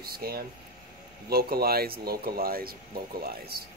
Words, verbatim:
Scan, localize, localize, localize.